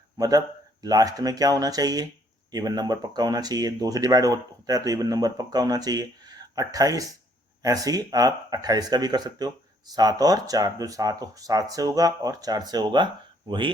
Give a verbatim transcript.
मतलब लास्ट में क्या होना चाहिए, इवन नंबर पक्का होना चाहिए। दो से डिवाइड होता है तो इवन नंबर पक्का होना चाहिए। अट्ठाईस, ऐसे ही आप अट्ठाईस का भी कर सकते हो। सात और चार, जो सात सात से होगा और चार से होगा वही